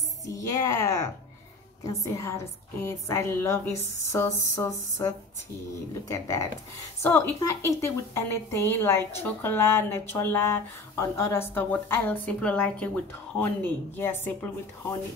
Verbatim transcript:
Yeah, you can see how this is. I love it. So so salty. Look at that. So you can eat it with anything like chocolate, natural, and other stuff, but I simply like it with honey. Yeah, simply with honey.